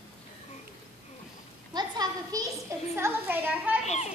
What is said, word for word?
Let's have a feast and celebrate our harvest.